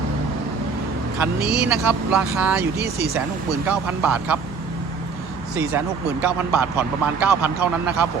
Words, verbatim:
คันนี้นะครับราคาอยู่ที่ สี่แสนหกหมื่นเก้าพัน บาทครับ สี่แสนหกหมื่นเก้าพัน บาทผ่อนประมาณ เก้าพัน เท่านั้นนะครับผม